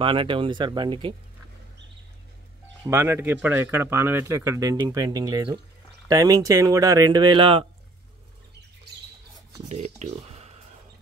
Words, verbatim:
బానటే ఉంది సార్ బండికి. బానట్కి ఎక్కడ ఎక్కడ పానవెట్లు ఎక్కడ డెంటింగ్ పెయింటింగ్ లేదు. టైమింగ్ చైన్ కూడా రెండు వేల డేటు